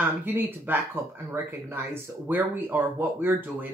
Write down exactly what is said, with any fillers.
Um, you need to back up and recognize where we are, what we're doing,